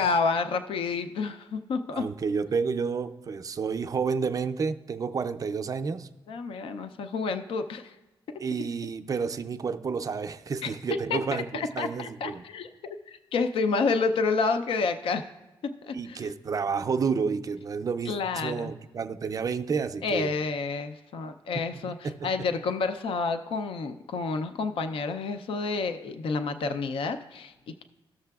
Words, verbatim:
Acaba rapidito. Aunque yo tengo, yo pues soy joven de mente, tengo cuarenta y dos años, Ah, mira, nuestra juventud. y, pero sí mi cuerpo lo sabe, que sí, yo tengo cuarenta y dos años y que, Que estoy más del otro lado que de acá. y que trabajo duro y que no es lo Claro. mismo que cuando tenía veinte, así que Eso, eso. Ayer conversaba con, con unos compañeros eso de, de la maternidad y